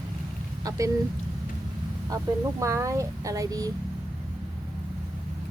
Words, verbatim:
เอาเป็นเอาเป็นลูกไม้อะไรดี